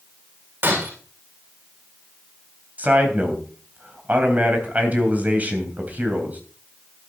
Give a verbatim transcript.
Side note: automatic idealization of heroes.